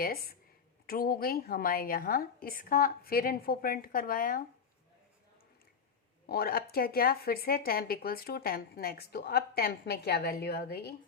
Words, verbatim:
Yes true हो गई हमारे यहाँ। इसका फिर इन्फो प्रिंट करवाया और अब क्या क्या फिर से temp equals to temp next. तो अब टेम्प में क्या वैल्यू आ गई,